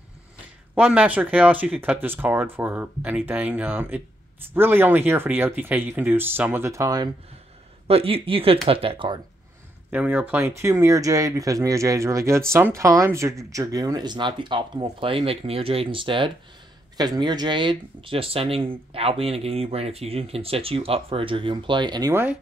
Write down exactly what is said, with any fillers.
One Master Chaos, you could cut this card for anything. Um, it's really only here for the O T K you can do some of the time. But you, you could cut that card. Then we are playing two Mirror Jade because Mirror Jade is really good. Sometimes your Dragoon is not the optimal play. Make Mirror Jade instead. Because Mirror Jade, just sending Albion and getting you Branded Fusion can set you up for a Dragoon play anyway.